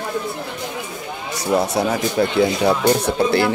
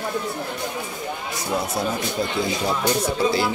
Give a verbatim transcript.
Suasana di bagian dapur seperti ini.